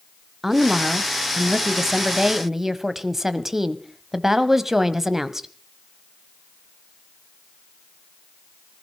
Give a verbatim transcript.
On the morrow, a murky December day in the year fourteen seventeen, the battle was joined as announced.